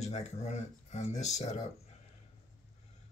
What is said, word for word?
And I can run it on this setup